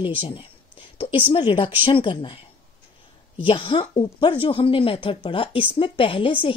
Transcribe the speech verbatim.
लेशन है, तो इसमें रिडक्शन करना है। यहाँ ऊपर जो हमने मेथड पढ़ा, इसमें पहले से